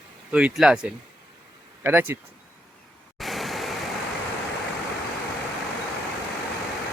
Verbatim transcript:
तो इथला असेल कदाचित.